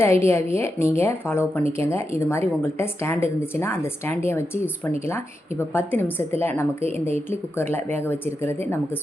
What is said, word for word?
இந்த ஐடியாவையே நீங்கள் ஃபாலோ பண்ணிக்கோங்க. இது மாதிரி உங்கள்கிட்ட ஸ்டாண்ட் இருந்துச்சுன்னா அந்த ஸ்டாண்டையும் வச்சு யூஸ் பண்ணிக்கலாம். இப்போ பத்து நிமிஷத்தில் நமக்கு இந்த இட்லி குக்கரில் வேக வச்சுருக்கிறது நமக்கு